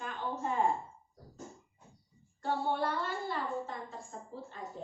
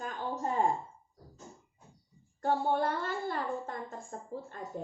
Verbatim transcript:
K O H. Kemulangan larutan tersebut ada